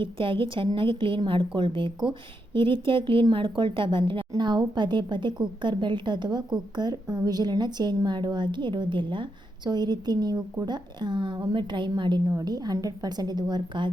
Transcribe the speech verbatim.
ಈ ರೀತಿಯಾಗಿ ಚೆನ್ನಾಗಿ ಕ್ಲೀನ್ ಮಾಡ್ಕೊಳ್ಬೇಕು. ಈ ರೀತಿಯಾಗಿ ಕ್ಲೀನ್ ಮಾಡ್ಕೊಳ್ತಾ ಬಂದರೆ ನಾವು ಪದೇ ಪದೇ ಕುಕ್ಕರ್ ಬೆಲ್ಟ್ ಅಥವಾ ಕುಕ್ಕರ್ ವಿಜಿಲನ್ನು ಚೇಂಜ್ ಮಾಡುವಾಗಿ ಇರೋದಿಲ್ಲ. ಸೊ ಈ ರೀತಿ ನೀವು ಕೂಡ ಒಮ್ಮೆ ಟ್ರೈ ಮಾಡಿ ನೋಡಿ, ಹಂಡ್ರೆಡ್ ಪರ್ಸೆಂಟ್ ಇದು ವರ್ಕ್ ಆಗಿ